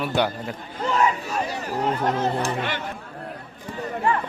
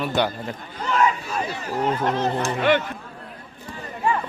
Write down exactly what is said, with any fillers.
ও হো